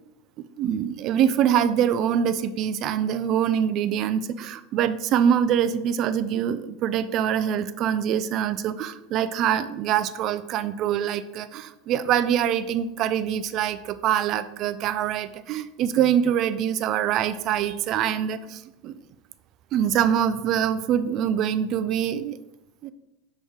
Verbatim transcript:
Every food has their own recipes and their own ingredients, but some of the recipes also give protect our health conscious and also like ha- gastro control, like uh, we, while we are eating curry leaves like uh, palak, uh, carrot, it's going to reduce our right sides, and some of uh, food uh, going to be